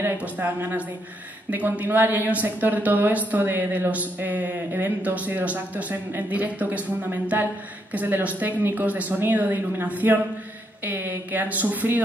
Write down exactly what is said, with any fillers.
y pues te dan ganas de, de continuar, y hay un sector de todo esto, de, de los eh, eventos y de los actos en, en directo, que es fundamental, que es el de los técnicos de sonido, de iluminación, eh, que han sufrido